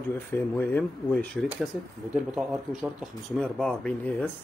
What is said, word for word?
راديو اف ام و ام وشريط كاسيت، الموديل بتاع ار تو شرطه خمسمية واربعة واربعين اي اس.